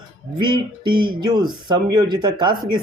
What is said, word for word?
V T U ಸಂಯೋಜಿತ ಖಾಸಗಿ